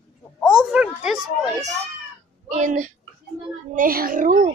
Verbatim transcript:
over this place in Nehru